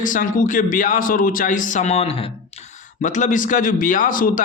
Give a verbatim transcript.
शंकु के व्यास और ऊंचाई समान है। मतलब इसका जो व्यास होता